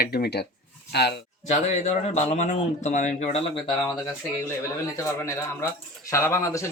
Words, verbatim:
Hectometre. আর যাদের এই ধরনের ভালো মানের উন্নত মানের ইনকিউবেটর লাগবে তারা আমাদের কাছ থেকে এগুলো অ্যাভেলেবেল নিতে পারবেন। এরা আমরা সারা বাংলাদেশে